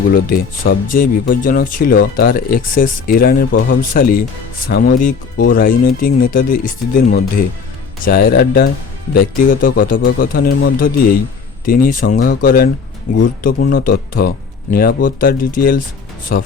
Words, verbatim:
গুলোতে সবচেয়ে বিপজ্জনক ছিল তার এক্সেস ইরানের প্রভাবশালী সামরিক ও রাজনৈতিক নেতাদের স্ত্রীদের মধ্যে। চায়ের আড্ডায় ব্যক্তিগত কথোপকথনের মধ্য দিয়েই তিনি সংগ্রহ করেন গুরুত্বপূর্ণ তথ্য, নিরাপত্তার ডিটেলস,